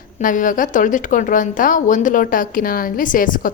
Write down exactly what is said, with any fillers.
ನಾವಿವಾಗ ತೊಳೆದಿಟ್ಕೊಂಡಿರುವಂಥ ಒಂದು ಲೋಟ ಅಕ್ಕಿನ ನಾನಿಲ್ಲಿ ಸೇರಿಸ್ಕೊತಾ